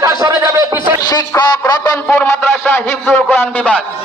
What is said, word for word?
সরে যাবে বিশেষ শিক্ষক রতনপুর মাদ্রাসা হিফজুল কোরআন বিভাগ।